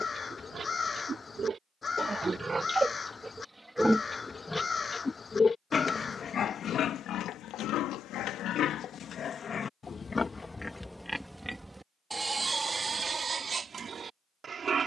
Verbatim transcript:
(no speech)